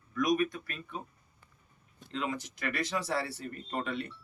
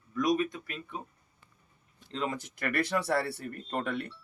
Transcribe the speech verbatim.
Blue with pink. ఇందులో మంచి traditional saris ఇవి టోటల్లీ.